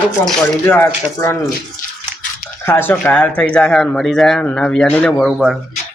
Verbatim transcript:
કોમ કરી દો. આ ચકલો ખાસો ઘાયલ થઈ જાય મરી જાય ના વ્યાની લે બરોબર.